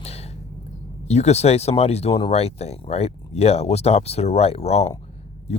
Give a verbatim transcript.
You could say somebody's doing the right thing, right? Yeah, what's the opposite of right? Wrong. You